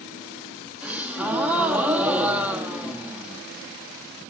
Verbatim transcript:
Oh.